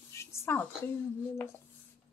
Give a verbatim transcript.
Salto,